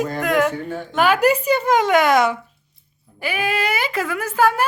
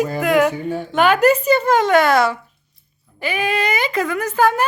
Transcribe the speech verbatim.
çıktı. Lades yapalım. Eee kazanırsam ne